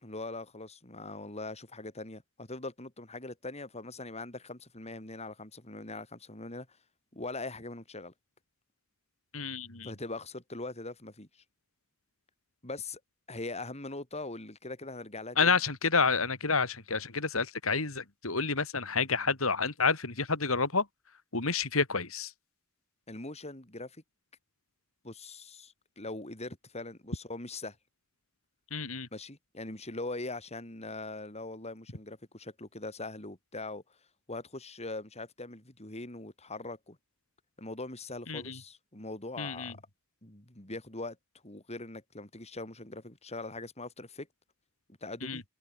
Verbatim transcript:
اللي هو لا خلاص، ما والله اشوف حاجة تانية، وهتفضل تنط من حاجة للتانية، فمثلا يبقى عندك خمسة في المية من هنا على خمسة في المية من هنا على خمسة في المية من هنا، ولا اي حاجة منهم تشغل، امم. فهتبقى خسرت الوقت ده في مفيش. بس هي اهم نقطة، واللي كده كده هنرجع لها انا تاني. عشان كده ع- انا كده عشان كده عشان كده سألتك، عايزك تقول لي مثلا حاجة حد انت عارف ان في حد جربها ومشي فيها كويس. الموشن جرافيك، بص لو قدرت فعلا، بص هو مش سهل، امم. ماشي يعني مش اللي هو ايه عشان آه، لا والله موشن جرافيك وشكله كده سهل وبتاع و- وهتخش آه، مش عارف تعمل فيديوهين وتحرك و... الموضوع مش سهل امم. خالص، الموضوع امم. بياخد وقت. وغير انك لما تيجي تشتغل موشن جرافيك بتشتغل على حاجه اسمها افتر افكت بتاع امم. ادوبي،